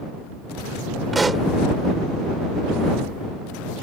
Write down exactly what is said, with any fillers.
(no speech)